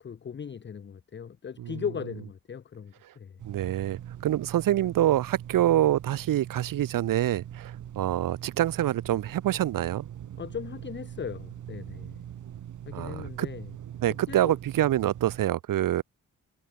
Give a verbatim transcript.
그 고민이 되는 것 같아요. 아주 비교가 되는 음. 것 같아요, 그런 게. 네. 네. 그럼 선생님도 학교 다시 가시기 전에 어 직장 생활을 좀 해 보셨나요? 어 좀 하긴 했어요. 네네. 하긴 아 그 했는데 네 어 그때하고 풀 비교하면 어떠세요? 그